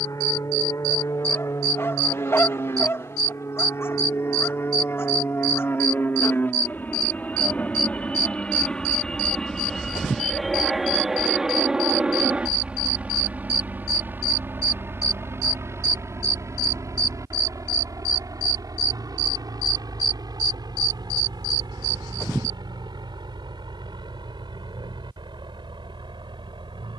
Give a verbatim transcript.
(no speech)